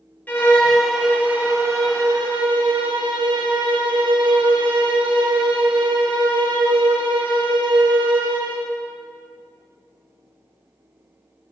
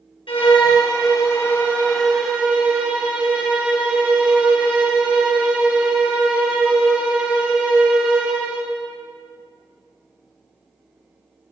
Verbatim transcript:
(no speech)